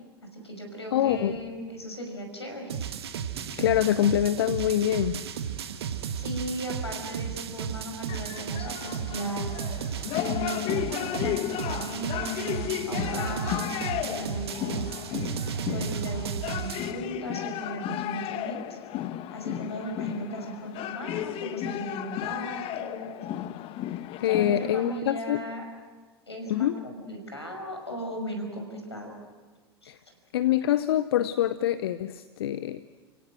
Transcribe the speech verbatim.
Así que yo creo Oh, que eso sería chévere. claro, se complementan muy bien. Sí, aparte de esa forma nos ayudaríamos a conciliar eh, la economía, ahorrar y pues de ahí darse tiempos con los amigos. Así que me imagino que así fue tu hermano, cómo se complementaban. ¿Con Eh, tu en mi caso, familia es más ujú. complicado o menos complicado? En mi caso, por suerte, este,